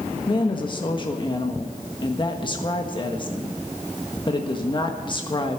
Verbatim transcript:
Man is a social animal, and that describes Addison, but it does not describe